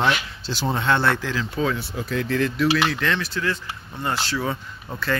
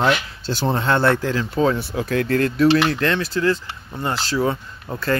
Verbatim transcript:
All right, just want to highlight that importance. Okay, did it do any damage to this? I'm not sure. Okay.